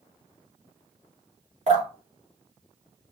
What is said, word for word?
(no speech)